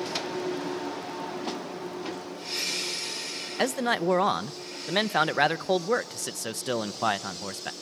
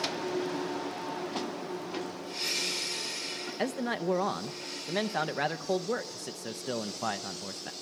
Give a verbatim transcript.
As the night wore on, the men found it rather cold work to sit so still and quiet on horseback.